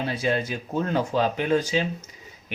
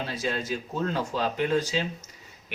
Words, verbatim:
અને જ્યારે જે કુલ નફો આપેલો છે